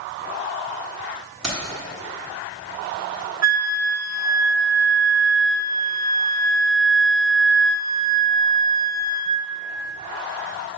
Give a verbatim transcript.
(no speech)